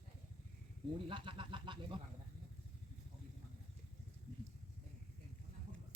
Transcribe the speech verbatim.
โอ้นี่ละละละละละเลยก็